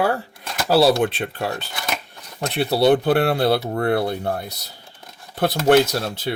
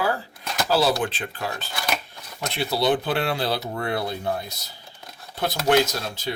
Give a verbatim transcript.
car. I love wood chip cars. Once you get the load put in them, they look really nice. Put some weights in them too.